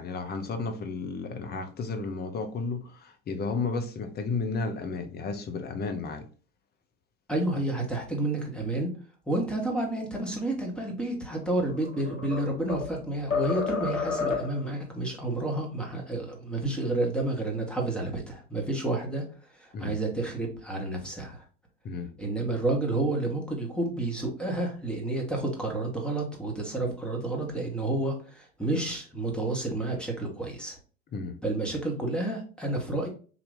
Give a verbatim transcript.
يعني لو هنصنف ال... هنختصر الموضوع كله، يبقى هم بس محتاجين مننا الأمان، يحسوا بالأمان معانا. ايوه، هي هتحتاج منك الامان. وانت طبعا انت مسؤوليتك بقى البيت، هتدور البيت بال- باللي ربنا وفقك معاه. وهي طول ما هي حاسه بالامان معاك، مش عمرها ما ح- ما فيش غير قدامها غير انها تحافظ على بيتها. ما فيش واحده مم. عايزه تخرب على نفسها. مم. انما الراجل هو اللي ممكن يكون بيزقها لان هي تاخد قرارات غلط وتتصرف قرارات غلط، لان هو مش متواصل معاها بشكل كويس. مم. فالمشاكل كلها انا في رايي